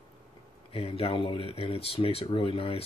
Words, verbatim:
and download it, and it makes it really nice.